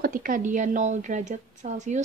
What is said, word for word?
ketika dia nol derajat Celcius